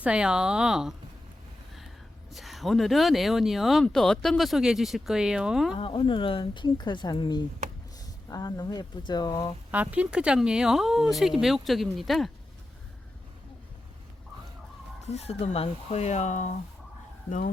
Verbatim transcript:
어요. 자, 오늘은 에오니엄 또 어떤 거 소개해 주실 거예요? 아, 오늘은 핑크 장미. 아, 너무 예쁘죠. 아, 핑크 장미예요. 어우, 네. 색이 매혹적입니다. 주스도 많고요. 너무